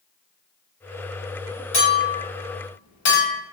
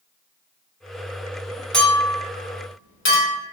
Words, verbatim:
(no speech)